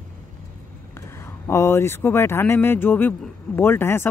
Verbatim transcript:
और इसको बैठाने में जो भी बोल्ट हैं सब